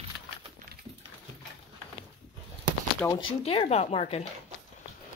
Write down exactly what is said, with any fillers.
Don't you dare about marking.